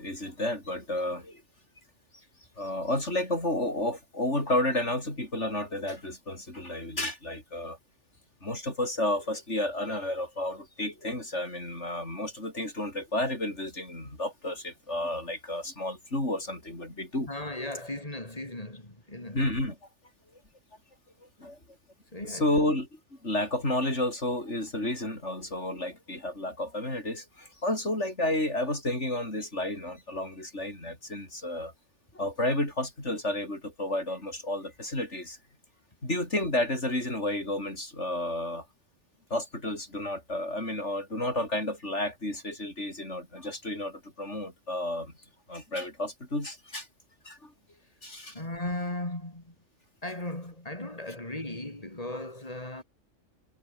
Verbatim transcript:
is it there, but uh, uh, also like of, of overcrowded, and also people are not that responsible, I believe. Like uh, most of us uh, firstly are unaware of how to take things. I mean, uh, most of the things don't require even visiting doctors, if uh, like a small flu or something, but we do. Ah, yeah, seasonal, seasonal, isn't it? Hmm. So yeah, So lack of knowledge also is the reason. Also, like we have lack of amenities. Also, like I, I was thinking on this line, on along this line, that since uh, our private hospitals are able to provide almost all the facilities, do you think that is the reason why governments uh, hospitals do not, uh, I mean, or do not or kind of lack these facilities in order just to in order to promote uh, uh, private hospitals? uh, I don't, I don't agree because. Uh,